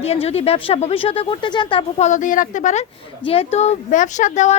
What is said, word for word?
যদি ব্যবসা ভবিষ্যতে করতে চান তারপর ফলো দিয়ে রাখতে পারেন, যেহেতু ব্যবসা দেওয়ার